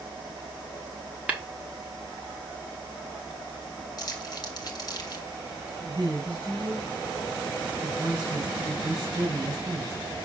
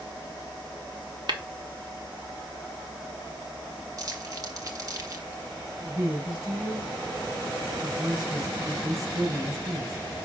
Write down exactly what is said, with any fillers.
The editor advice was to be concentrated on the space.